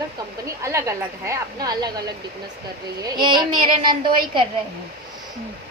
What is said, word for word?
Company अलग अलग है, अपना अलग अलग बिजनेस कर रही है। यही मेरे नंदोई कर रहे हैं।